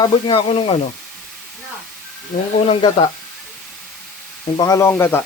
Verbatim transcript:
Abot nga ako nung ano, nung unang gata, yung pangalawang gata.